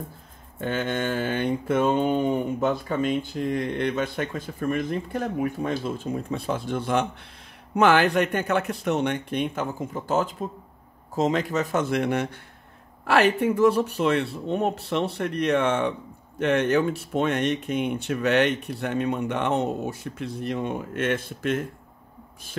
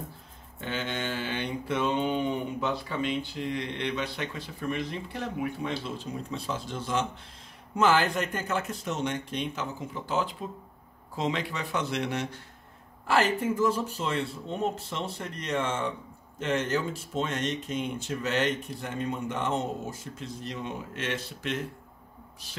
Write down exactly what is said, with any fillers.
É, então, basicamente, ele vai sair com esse firmwarezinho porque ele é muito mais útil, muito mais fácil de usar. Mas aí tem aquela questão, né? Quem estava com o protótipo, como é que vai fazer, né? Aí tem duas opções. Uma opção seria, é, eu me disponho aí, quem tiver e quiser me mandar o, o chipzinho E S P